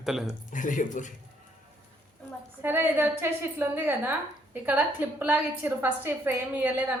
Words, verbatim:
సరే ఇది వచ్చేసి ఇట్లా ఉంది కదా, ఇక్కడ క్లిప్ లాగా ఇచ్చారు. ఫస్ట్ ఈ ఫ్రేమ్ ఇవ్వలేదు